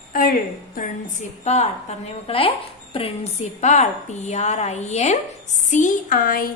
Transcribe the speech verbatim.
എൾ principal. പറഞ്ഞേ മക്കളെ, principal. P R I N C I